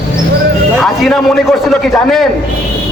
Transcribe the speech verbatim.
হাসিনা মনে করছিল কি জানেন,